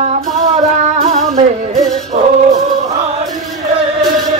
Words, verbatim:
Ram Ram ओ